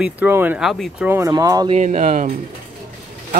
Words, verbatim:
Be throwing, I'll be throwing them all in. Um,